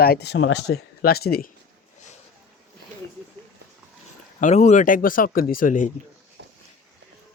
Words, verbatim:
আইতে সময় লাস্টে লাস্টে দিই আমরা হুড়োটা একবার শখ করে দিই চলে